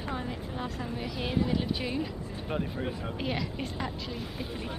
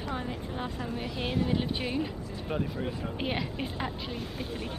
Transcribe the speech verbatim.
time. It's the last time we were here in the middle of June. It's bloody freezing. Yeah, it's actually bitterly